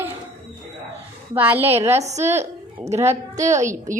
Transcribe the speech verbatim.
वाले रस घृत